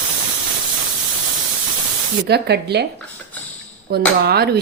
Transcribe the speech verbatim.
ಈಗ ಕಡಲೆ ಒಂದು ಆರು